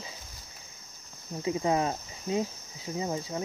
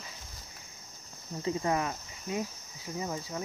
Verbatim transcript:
Nanti kita ini hasilnya baik sekali.